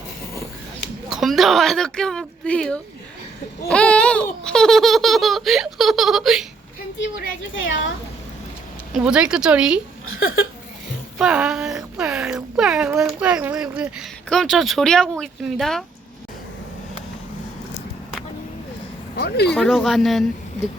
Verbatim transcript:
겁나 맛없게 먹네요. 편집으로 해주세요. 모자이크 처리. 그럼 저 조리하고 오겠습니다. 걸어가는 느낌.